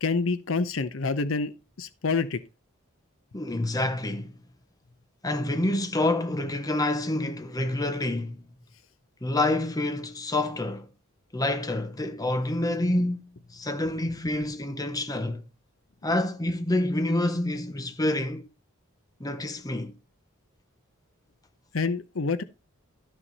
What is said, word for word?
can be constant rather than sporadic. Mm, exactly. And when you start recognizing it regularly, life feels softer, lighter. The ordinary suddenly feels intentional, as if the universe is whispering, "Notice me." And what